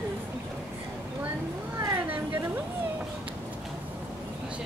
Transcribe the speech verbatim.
One more and I'm gonna win.